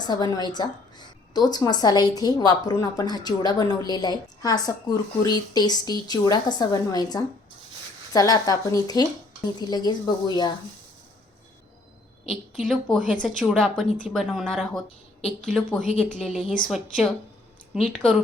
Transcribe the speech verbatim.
कसा बनवायचा तोच मसाला इथे वापरून आपण हा चिवडा बनवलेला आहे। हा असा कुरकुरीत टेस्टी चिवडा कसा बनवायचा चला आता आपण इथे इथे लगेच बघूया। एक किलो पोह्याचा चिवडा आपण इथे बनवणार आहोत। एक किलो पोहे घेतलेले हे स्वच्छ नीट करून